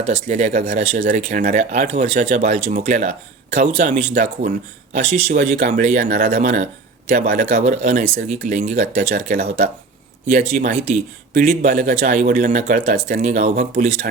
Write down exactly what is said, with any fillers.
असलेल्या एका घराशेजारी खेळणाऱ्या आठ वर्षाच्या बालचिमुकल्याला खाऊचा आमिष दाखवून आशिष शिवाजी कांबळे या नराधमानं त्या बालकावर अनैसर्गिक लैंगिक अत्याचार केला होता। याची माहिती पीडित बालकाच्या आईवडिलांना कळताच त्यांनी गावभाग पोलीस ठाण्यात